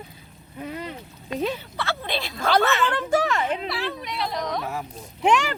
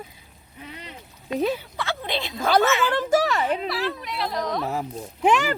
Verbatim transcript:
দেখি বাপরে ভালো গরম তো বাপরে গেল নামবো হ্যাঁ